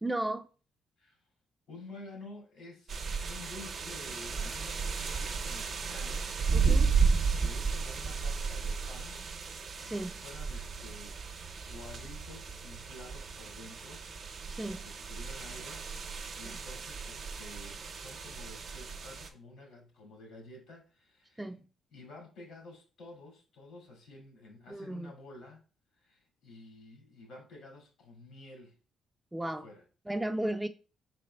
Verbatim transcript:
No, Un muégano es un dulce de maíz mexicano ujú, que es como una pasta de pan, como si sí, fueran este, cuadritos inflados por dentro, como sí, si tuvieran aire, y entonces este, son como de, se hace como una como de galleta, sí. y van pegados todos, todos así en, en- hacen una bola y, y van pegados con miel por Wow, fuera. suena muy rico.